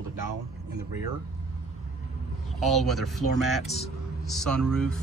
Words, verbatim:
It down in the rear. All-weather floor mats, sunroof.